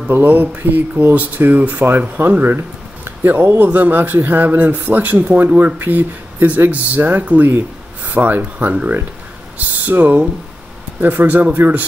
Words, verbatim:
below P equals to five hundred, yeah, all of them actually have an inflection point where P is exactly five hundred. So, yeah, for example, if you were to